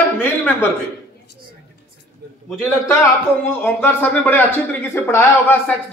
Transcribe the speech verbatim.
male member पे मुझे लगता है आपको ओमकार साहब ने बड़े अच्छे तरीके से पढ़ाया होगा सेक्स